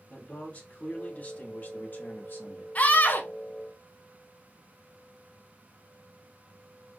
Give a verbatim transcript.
that dogs clearly distinguish the return of Sunday.